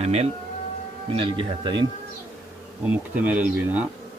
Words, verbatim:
عمل من الجهتين ومكتمل البناء.